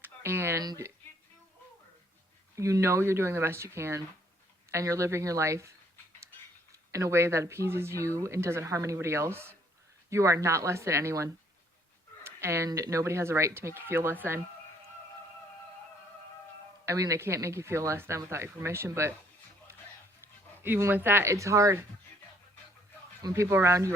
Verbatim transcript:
and you know you're doing the best you can, and you're living your life in a way that appeases you and doesn't harm anybody else, you are not less than anyone. And nobody has a right to make you feel less than. I mean, they can't make you feel less than without your permission, but even with that, it's hard when people around you